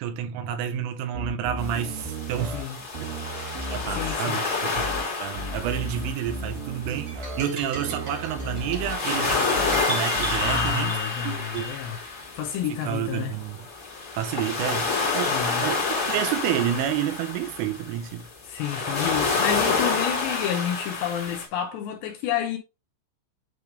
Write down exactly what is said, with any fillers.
Então eu tenho que contar dez minutos, eu não lembrava mais. Então, já tá, tá. Agora ele divide, ele faz tudo bem. E o treinador só placa na planilha, ele já conecta direto, né? Facilita a vida, né? Facilita, é. O preço dele, né? E ele faz bem feito, a princípio. Sim, mas inclusive, a gente falando desse papo, eu vou ter que ir aí